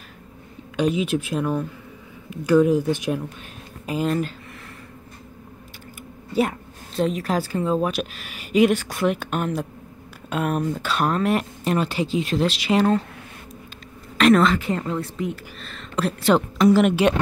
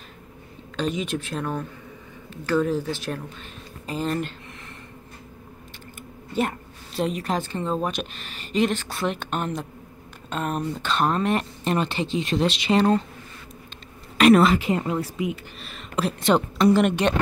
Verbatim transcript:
a YouTube channel, go to this channel, and yeah, so you guys can go watch it. You can just click on the um, the comment, and it'll take you to this channel. I know I can't really speak. Okay, so I'm gonna get